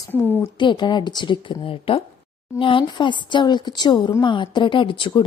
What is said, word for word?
Smoothie ആയിട്ടാണ് അടിച്ചെടുക്കുന്നത് കേട്ടോ. ഞാൻ ഫസ്റ്റ് അവൾക്ക് ചോറ് മാത്രമായിട്ട് അടിച്ചു കൊടുത്തു.